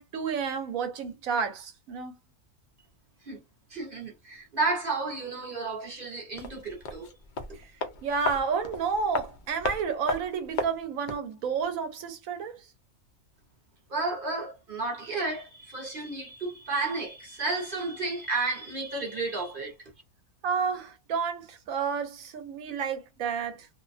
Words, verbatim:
two a m watching charts, you know. That's how you know you're officially into crypto. Yeah, oh no, am I already becoming one of those obsessed traders? Well, well, not yet. First, you need to panic, sell something, and make the regret of it. Ah, don't curse me like that.